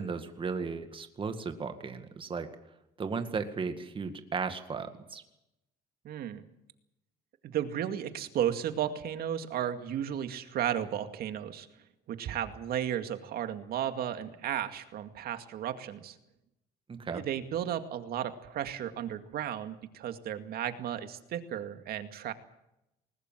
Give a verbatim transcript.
those really explosive volcanoes, like the ones that create huge ash clouds. Hmm. The really explosive volcanoes are usually stratovolcanoes, which have layers of hardened lava and ash from past eruptions. Okay. They build up a lot of pressure underground because their magma is thicker and traps